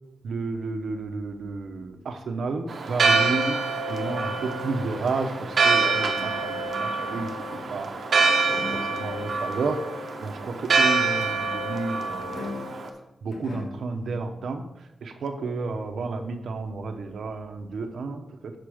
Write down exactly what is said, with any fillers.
le, le, le, le, le- le Arsenal va arriver ayant un peu plus de rage parce que euh, le match aller, le match aller, il n'était pas euh, forcément en leur faveur. Donc je crois qu'eux, ils vont donner euh, beaucoup d'entrain dès l'entame. Et je crois qu'avant la mi-temps, on aura déjà un deux un peut-être.